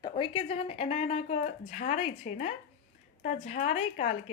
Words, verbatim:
तो ओइके जहन एना एना के झाड़ै छै ना, तऽ झाड़ै काल के